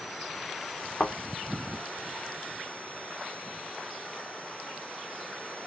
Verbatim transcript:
(no speech)